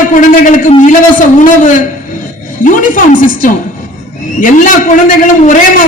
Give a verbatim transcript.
குழந்தைகளுக்கும் இலவச உணவு, யூனிஃபார்ம் சிஸ்டம், எல்லா குழந்தைகளும் ஒரே